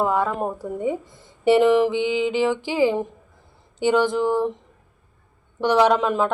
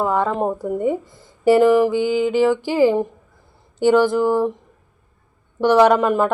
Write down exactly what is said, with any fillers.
వారం అవుతుంది. నేను వీడియోకి ఈరోజు బుధవారం అన్నమాట.